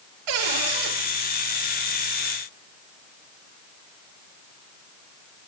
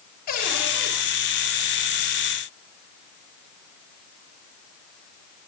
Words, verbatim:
(no speech)